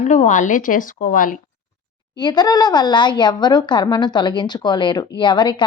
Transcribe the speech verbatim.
పనులు వాళ్ళే చేసుకోవాలి. ఇతరుల వల్ల ఎవ్వరూ కర్మను తొలగించుకోలేరు. ఎవరి